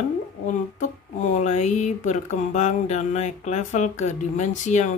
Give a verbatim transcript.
untuk mulai berkembang dan naik level ke dimensi yang